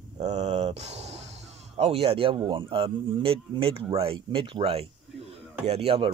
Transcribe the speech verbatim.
Uh, oh yeah, the other one, uh, mid mid ray, mid ray. Yeah, the other